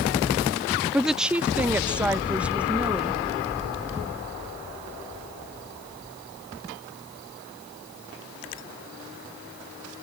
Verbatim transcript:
But the chief thing at Cypher's was Millie.